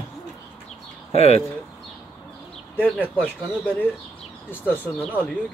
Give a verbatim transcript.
Evet. Ee, dernek başkanı beni istasyondan alıyor.